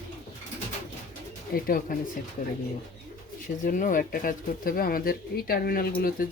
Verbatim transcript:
এটা ওখানে সেট করে দেব। সেজন্য একটা কাজ করতে হবে, আমাদের এই টার্মিনালগুলোতে